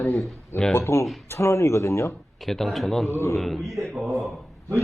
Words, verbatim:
아니, 네. 보통 천 원이거든요. 개당 천 원? 그 음.